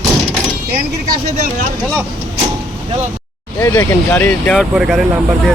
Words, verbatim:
এই দেখেন গাড়ি দেওয়ার পরে গাড়ির নাম্বার দিয়ে